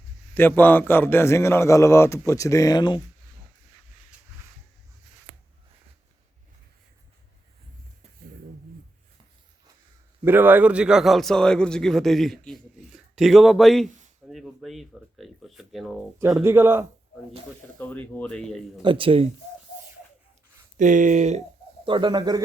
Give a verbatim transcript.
ਤੇ ਆਪਾਂ ਕਰਦੇ ਹਾਂ ਸਿੰਘ ਨਾਲ ਗੱਲਬਾਤ, ਪੁੱਛਦੇ ਹਾਂ ਇਹਨੂੰ। ਵੀਰੇ ਵਾਹਿਗੁਰੂ ਜੀ ਕਾ ਖਾਲਸਾ, ਵਾਹਿਗੁਰੂ ਜੀ ਕੀ ਫਤਿਹ ਜੀ। ਠੀਕ ਹੋ ਬਾਬਾ ਜੀ? ਹਾਂਜੀ ਬਾਬਾ ਜੀ, ਫਰਕ ਹੈ ਜੀ ਕੁਛ ਅੱਗੇ ਨੂੰ, ਚੜ੍ਹਦੀ ਕਲਾ। ਹਾਂਜੀ ਕੁਛ ਰਿਕਵਰੀ ਹੋ ਰਹੀ ਹੈ ਜੀ। ਅੱਛਾ ਜੀ, ਤੇ ਤੁਹਾਡਾ ਨਗਰ